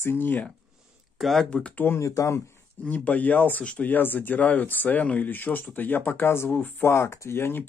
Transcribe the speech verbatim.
цене. Как бы кто мне там не боялся, что я задираю цену или еще что-то, я показываю факт. Я не